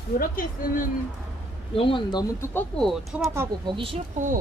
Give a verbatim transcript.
이렇게 쓰는 용은 너무 두껍고 투박하고 보기 싫고